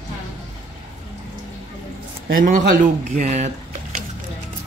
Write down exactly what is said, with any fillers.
Ayan mga kalugit.